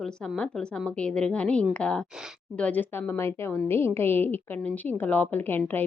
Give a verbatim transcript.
తులసమ్మ. తులసమ్మకి ఎదురుగానే ఇంకా ధ్వజస్తంభం అయితే ఉంది. ఇంకా ఇక్కడ నుంచి ఇంకా లోపలికి ఎంటర్ అయి